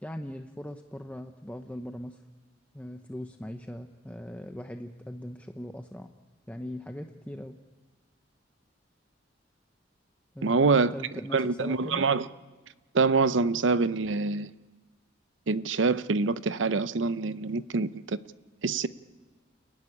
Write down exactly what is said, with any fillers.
يعني الفرص بره تبقى أفضل بره مصر. آه، فلوس، معيشة، آه، الواحد يتقدم في شغله أسرع. يعني حاجات كتير أوي. ما آه، هو أنت ت- نفس تقريبا ده السبب ده كده؟ معظم ده معظم بسبب ال- الشباب في الوقت الحالي أصلا، لأن ممكن أنت تحس